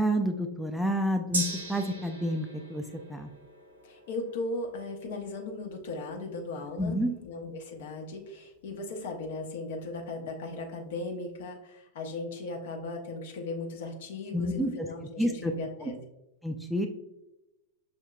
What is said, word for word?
doutorado, em que fase acadêmica que você está? Eu tô, eh, finalizando o meu doutorado e dando aula Uhum. na universidade, e você sabe, né, assim, dentro da ca da carreira acadêmica, a gente acaba tendo que escrever muitos artigos e no Sim, das final a gente revistas, escrever a né, tese. científicas.